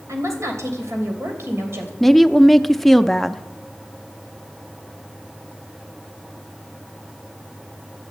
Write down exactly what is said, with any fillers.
I must not take you from your work, you know, Jim. Maybe it will make you feel bad.